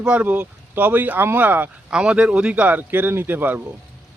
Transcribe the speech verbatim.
পারবো, তবেই আমরা আমাদের অধিকার কেড়ে নিতে পারবো।